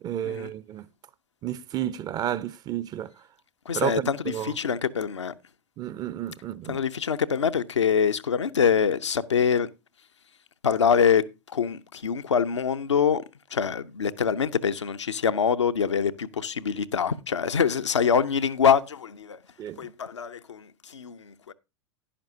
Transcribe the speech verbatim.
Eh, difficile, eh, difficile. Questo Però è tanto penso... difficile anche per me. Mm, mm, mm, mm, mm. Tanto difficile anche per me perché sicuramente saper parlare con chiunque al mondo, cioè letteralmente penso non ci sia modo di avere più possibilità. Cioè, se, se sai ogni linguaggio vuol dire Sì. puoi parlare con chiunque.